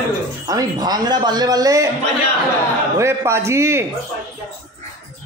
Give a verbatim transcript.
আমি ভাঙড়া বাল্লে বাল্লে ওয়ে পাজি